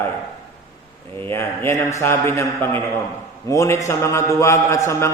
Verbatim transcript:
Ayan, yan ang sabi ng Panginoon. Ngunit sa mga duwag at sa mga